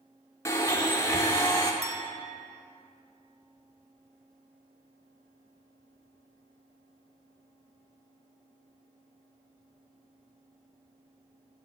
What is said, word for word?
(no speech)